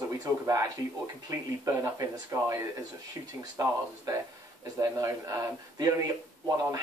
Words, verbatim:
that we talk about actually completely burn up in the sky as shooting stars, as they're, as they're known. Um, the only one on